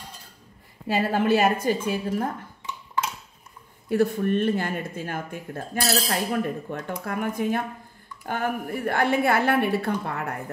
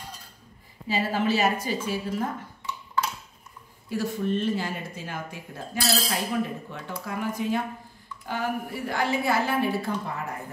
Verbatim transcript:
ഞാൻ നമ്മൾ ഈ അരച്ച് വെച്ചേക്കുന്ന ഇത് ഫുള്ള് ഞാൻ എടുത്ത് ഇതിനകത്തേക്ക് ഇടുക. ഞാനത് കൈ കൊണ്ട് എടുക്കുക കേട്ടോ. കാരണം വെച്ച് കഴിഞ്ഞാൽ ഇത് അല്ലെങ്കിൽ അല്ലാണ്ട് എടുക്കാൻ പാടായത്.